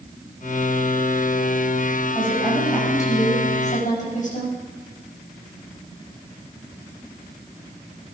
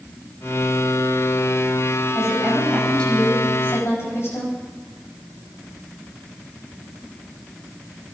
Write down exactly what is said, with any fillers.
Has it ever happened to you? Said Monte Cristo.